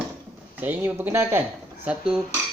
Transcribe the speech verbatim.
Saya ingin memperkenalkan satu